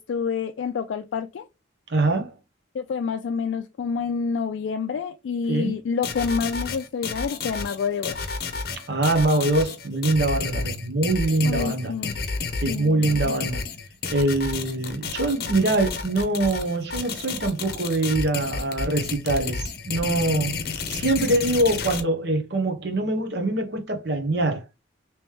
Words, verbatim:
estuve en Rock al Parque, Ajá. que fue más o menos como en noviembre, y Sí. lo que más me gustó ir a ver fue a Mago de Oz. Ah, Mago de Oz, muy linda banda también, muy linda banda. Buenísimo. Sí, muy linda banda. El, yo, mirá, no, yo no soy tampoco de ir a, a recitales. No, siempre digo cuando es como que no me gusta, a mí me cuesta planear.